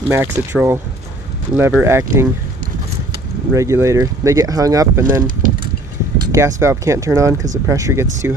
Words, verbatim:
Maxitrol lever acting regulator. They get hung up and then gas valve can't turn on because the pressure gets too